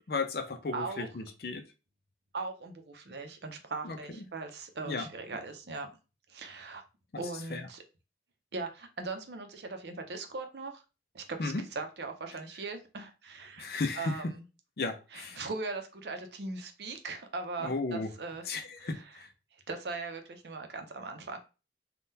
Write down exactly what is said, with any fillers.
Weil's einfach beruflich Auch nicht geht? auch und beruflich und Okay. sprachlich, weil's, äh, Ja, schwieriger ja. ist, ja. Das ist Und fair. ja, ansonsten benutze ich halt auf jeden Fall Discord noch. Ich glaube, das g Mhm. sagt dir auch wahrscheinlich viel. Ähm, Ja. früher das gute alte Teamspeak, aber das, Oh. äh das war ja wirklich nur ganz am Anfang.